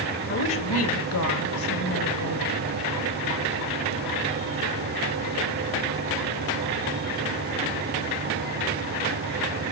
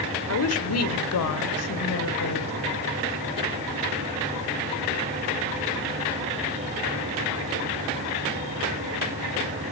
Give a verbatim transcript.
I wish we had gone, said Miracle.